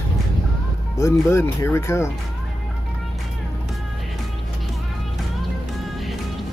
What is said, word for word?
Button, button, here we come.